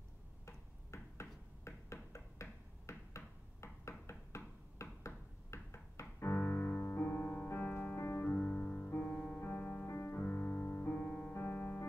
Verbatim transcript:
(no speech)